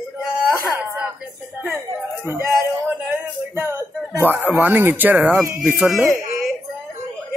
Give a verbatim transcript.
Warning ఇచ్చారా before లో?